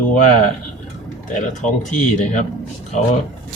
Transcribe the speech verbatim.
ดูว่าแต่ละท้องที่นะครับเขา